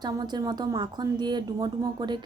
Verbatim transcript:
চামচের মতো মাখন দিয়ে ডুমো ডুমো করে